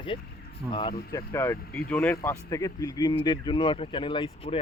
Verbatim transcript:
আর হচ্ছে একটা ডিজনের পাশ থেকে পিলগ্রিমদের জন্য একটা চ্যানেলাইজ করে